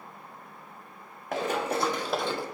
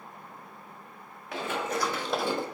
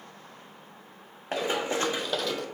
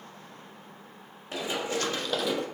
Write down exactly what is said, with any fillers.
(no speech)